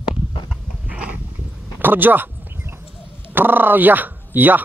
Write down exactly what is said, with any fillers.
Kerja. Kerja. Ya.